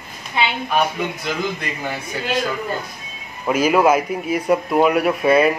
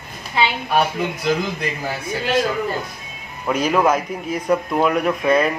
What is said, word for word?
आप लोग जरूर देखना इस एपिसोड को। और ये लोग आई थिंक ये सब तुम्हारे जो फैन